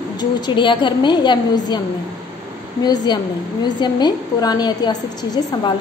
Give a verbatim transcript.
जू चिड़ियाघर में या म्यूज़ियम में? म्यूज़ियम में। म्यूज़ियम में पुरानी ऐतिहासिक चीज़ें संभाल